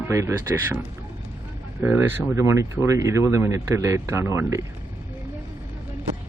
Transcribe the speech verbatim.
Railway station. ഏകദേശം ഒരു മണിക്കൂർ ഇരുപത് മിനിറ്റ് ലേറ്റാണ് വണ്ടി.